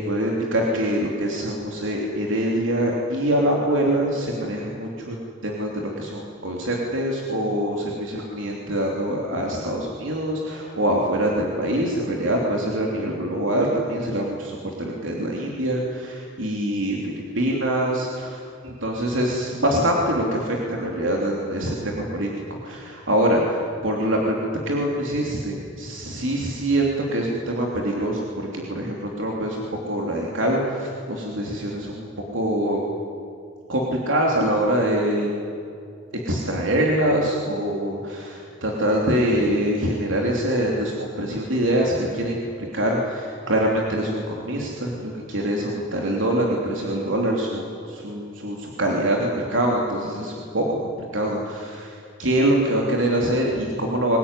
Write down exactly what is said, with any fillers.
puede indicar que lo que es San José Heredia y Alajuela se manejan mucho en temas de lo que son call centers o servicio al cliente dado a Estados Unidos o afuera del país. En realidad, a veces a nivel global también se da mucho soporte a lo que es la India y Filipinas. Entonces es bastante lo que afecta en realidad ese tema político. Ahora, por la pregunta que vos me hiciste, sí siento que es un tema peligroso porque, por ejemplo, Trump es un poco radical o sus decisiones son un poco complicadas a la hora de extraerlas o tratar de generar esa descompresión de ideas que quieren implicar. Claramente es un economista, lo que quiere es aumentar el dólar, el precio del dólar, su, su, su, su calidad de mercado, entonces es un poco complicado. ¿Qué es lo que va a querer hacer y cómo lo va a